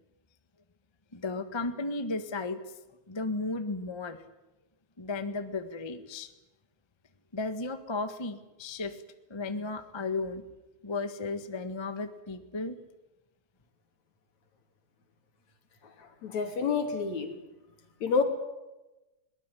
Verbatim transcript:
The company decides the mood more than the beverage. Does your coffee shift when you are alone versus when you are with people? Definitely. You know,